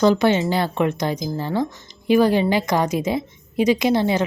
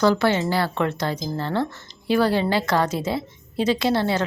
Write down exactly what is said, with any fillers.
ಸ್ವಲ್ಪ ಎಣ್ಣೆ ಹಾಕ್ಕೊಳ್ತಾ ಇದ್ದೀನಿ ನಾನು. ಇವಾಗ ಎಣ್ಣೆ ಕಾದಿದೆ, ಇದಕ್ಕೆ ನಾನು ಎರಡು